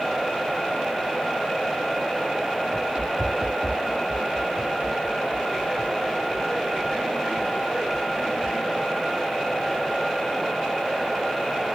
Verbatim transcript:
(no speech)